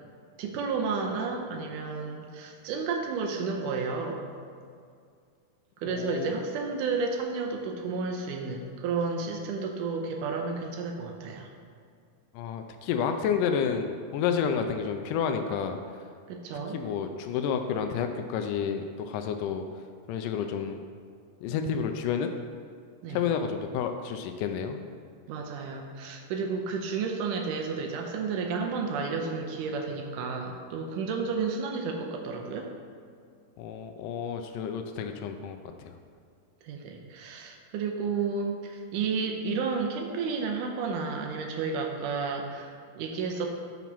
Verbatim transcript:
디플로마나 아니면 증 같은 걸 주는 거예요. 그래서 이제 학생들의 참여도 또 도모할 수 있는 그런 시스템도 또 개발하면 괜찮을 것 같아요. 아, 특히 뭐 학생들은 봉사 시간 같은 게 좀 필요하니까 그쵸? 특히 뭐 중고등학교랑 대학교까지 또 가서도 그런 식으로 좀 인센티브를 주면은 네, 참여도가 좀 높아질 수 있겠네요. 맞아요. 그리고 그 중요성에 대해서도 이제 학생들에게 한 번 더 알려주는 기회가 되니까 또 긍정적인 순환이 될 것 같더라고요. 어, 어, 진짜 이것도 되게 좋은 방법 같아요. 네네. 그리고 이, 이런 캠페인을 하거나 아니면 저희가 아까 얘기했었